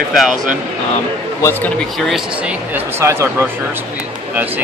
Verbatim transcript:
five thousand. Um, what's going to be curious to see is, besides our brochures, we uh, see